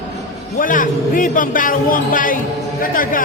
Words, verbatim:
Wala. Rebound battle won by Kataga.